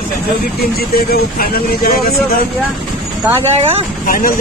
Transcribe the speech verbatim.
जो भी टीम जीतेगा वो फाइनल में जाएगा सीधा। कहाँ जाएगा? फाइनल।